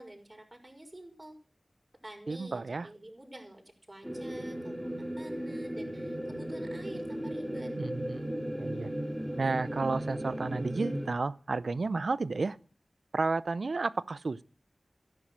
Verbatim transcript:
dan cara pakainya simpel. Petani Simpel jadi ya. lebih mudah loh cek cuaca, kelembapan tanah, dan kebutuhan air tanpa ribet. Mhm, iya iya. Nah, kalau sensor tanah digital, harganya mahal tidak ya? Perawatannya apakah sus